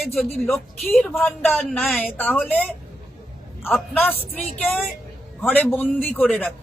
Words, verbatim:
যদি লক্ষ্মীর ভান্ডার নেয় তাহলে আপনার স্ত্রীকে ঘরে বন্দি করে রাখুন।